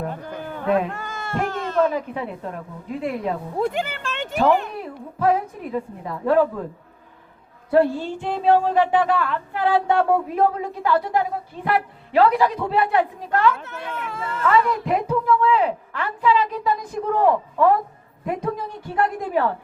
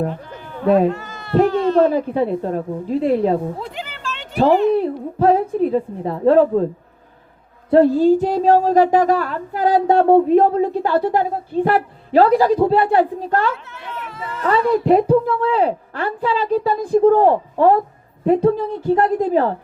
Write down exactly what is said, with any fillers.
네, 세계 일 위 기사 냈더라고. 뉴데일리하고. 저희 우파 현실이 이렇습니다. 여러분, 저 이재명을 갖다가 암살한다, 뭐 위협을 느낀다, 어쩐다는 거 기사 여기저기 도배하지 않습니까? 아니, 대통령을 암살하겠다는 식으로 어 대통령이 기각이 되면